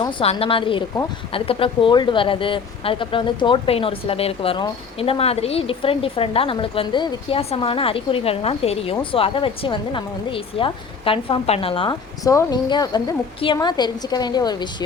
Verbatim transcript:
So அந்த மாதிரி இருக்கும். அதுக்கப்புறம் கோல்டு வர்றது, அதுக்கப்புறம் வந்து த்ரோட் பெயின் ஒரு சில பேருக்கு வரும். இந்த மாதிரி டிஃப்ரெண்ட் டிஃப்ரெண்ட்டாக நம்மளுக்கு வந்து வித்தியாசமான அறிகுறிகள்லாம் தெரியும். ஸோ அதை வச்சு வந்து நம்ம வந்து ஈஸியாக கன்ஃபார்ம் பண்ணலாம். ஸோ நீங்கள் வந்து முக்கியமாக தெரிஞ்சிக்க வேண்டிய ஒரு விஷயம்